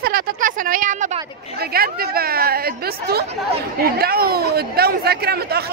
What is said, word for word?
تطلع ثانويه عامه بعدك؟ بجد اتبسطوا وابداوا ابداوا مذاكره متاخر.